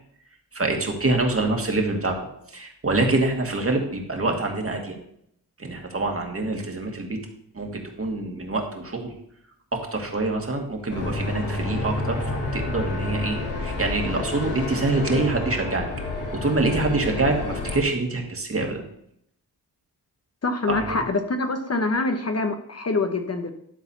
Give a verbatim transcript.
فاتس اوكي هنوصل لنفس الليفل بتاعكم، ولكن احنا في الغالب بيبقى الوقت عندنا اضيق، لان احنا طبعا عندنا التزامات البيت ممكن تكون من وقت وشغل اكتر شويه، مثلا ممكن بيبقى في بنات فري اكتر، فتقدر ان هي ايه يعني اللي اقصده انت سهل تلاقي حد يشجعك، وطول ما لقيتي حد يشجعك ما افتكرش ان انت هتكسلي ابدا. صح، معاك اه حق، بس انا بص انا هعمل حاجه م- حلوه جدا